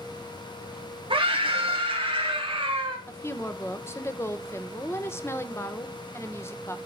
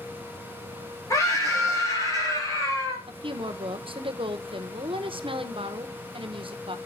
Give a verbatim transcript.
A few more books, and a gold thimble, and a smelling bottle, and a music box.